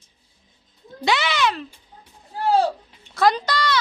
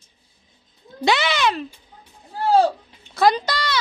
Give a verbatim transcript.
Dem! Kanta!